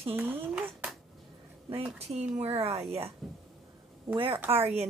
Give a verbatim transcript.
nineteen, nineteen, where are you? Where are you?